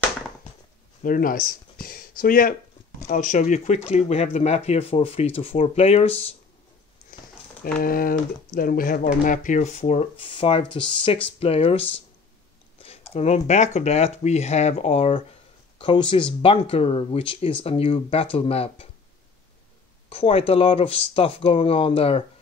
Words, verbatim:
Very nice. So yeah, I'll show you quickly. We have the map here for three to four players. And then we have our map here for five to six players. And on the back of that we have our Cozy's Bunker, which is a new battle map. Quite a lot of stuff going on there.